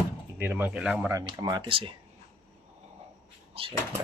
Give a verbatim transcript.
Hindi naman kailangan maraming kamatis eh. Siyempre.